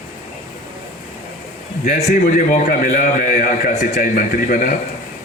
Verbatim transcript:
जैसे ही मुझे मौका मिला मैं यहाँ का सिंचाई मंत्री बना।